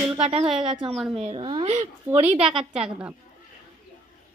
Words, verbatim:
চুল কাটা হয়ে গেছে আমার মেয়ের, পরি দেখাচ্ছে একদম।